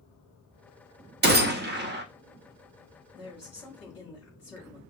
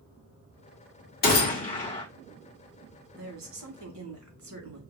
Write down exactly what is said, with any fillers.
There's something in that, certainly.